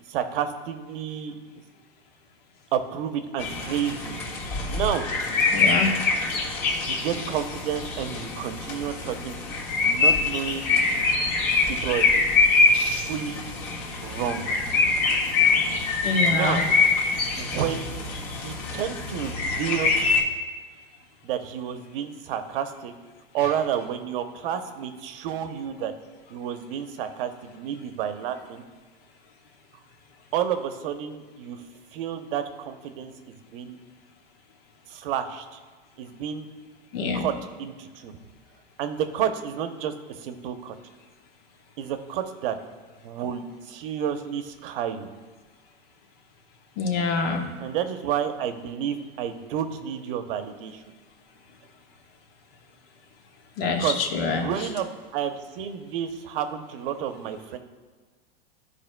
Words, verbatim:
sarcastically approve it and praise it. Now, yeah. you get confidence and you continue talking, not knowing it was fully wrong. Yeah. Now, when he tend to reveal that he was being sarcastic, or rather when your classmates show you that he was being sarcastic, maybe by laughing, all of a sudden you feel that confidence is being slashed, is being yeah. cut into two. And the cut is not just a simple cut. It's a cut that will seriously scar you. Yeah. And that is why I believe I don't need your validation. That's because true. Growing up, I've seen this happen to a lot of my friends.